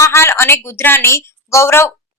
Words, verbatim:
હાલ અને ગોધરાની ગૌરવ